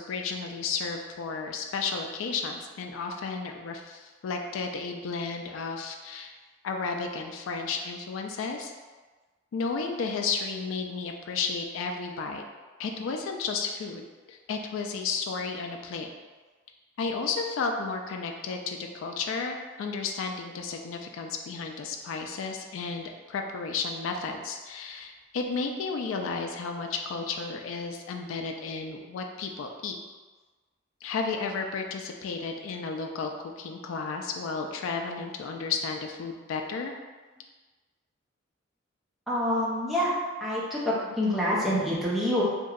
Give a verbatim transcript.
originally served for special occasions and often reflected a blend of Arabic and French influences. Knowing the history made me appreciate every bite. It wasn't just food, it was a story on a plate. I also felt more connected to the culture, understanding the significance behind the spices and preparation methods. It made me realize how much culture is embedded in what people eat. Have you ever participated in a local cooking class while traveling to understand the food better? Um, yeah, I took a cooking class in Italy